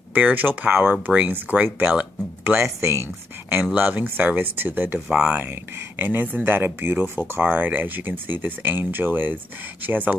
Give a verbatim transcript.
Spiritual power brings great blessings and loving service to the divine. And isn't that a beautiful card? As you can see, this angel is, she has a